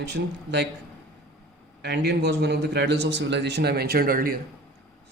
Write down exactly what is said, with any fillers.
mentioned, like Andean was one of the cradles of civilization I mentioned earlier.